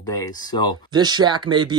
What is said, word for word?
days. So this shack may be